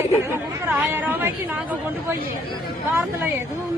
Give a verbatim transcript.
நாங்க கொண்டு போய் வாரத்துல எதுவும்